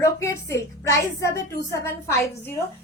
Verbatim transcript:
Brocade silk, price যাবে two seven five zero.